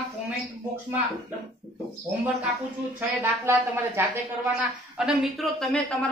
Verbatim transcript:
Comment બોક્સમાં homework આપું છું. છ દાખલા તમારે જાતે કરવાના. અને મિત્રો તમે તમારા